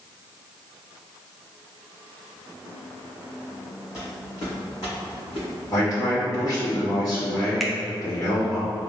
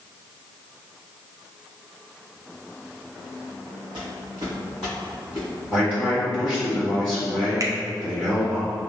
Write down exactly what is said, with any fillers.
I tried push the device away with the helmet